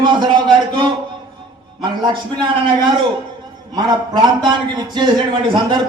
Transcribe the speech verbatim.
శ్రీనివాసరావు గారితో మన లక్ష్మీనారాయణ గారు మన ప్రాంతానికి విచ్చేసినటువంటి సందర్భం